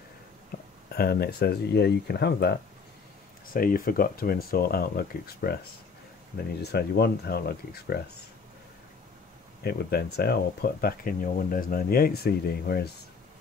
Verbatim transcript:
and it says, yeah, you can have that. Say you forgot to install Outlook Express, and then you decide you want Outlook Express. It would then say, oh, I'll put it back in your Windows ninety-eight C D, whereas